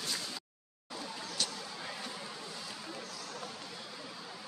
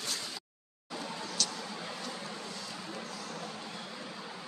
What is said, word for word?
(no speech)